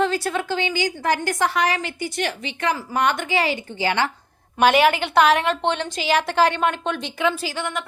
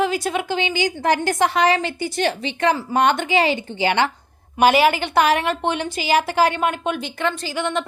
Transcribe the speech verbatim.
അനുഭവിച്ചവർക്ക് വേണ്ടി തന്റെ സഹായം എത്തിച്ച് വിക്രം മാതൃകയായിരിക്കുകയാണ്. മലയാളികൾ താരങ്ങൾ പോലും ചെയ്യാത്ത കാര്യമാണ് ഇപ്പോൾ വിക്രം ചെയ്തതെന്ന്